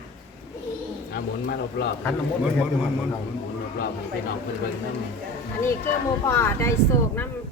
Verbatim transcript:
อ่ะหมุนมารอบๆขันหมุนหมุนหมุนหมุนหมุนรอบๆพี่น้องเพิ่นเบิ่งนำอันนี้คือหมู่พ่อได้โศกนำ